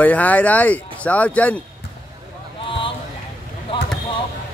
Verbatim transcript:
mười hai đây, sáu chín.